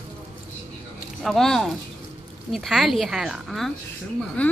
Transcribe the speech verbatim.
老公，你太厉害了啊！嗯。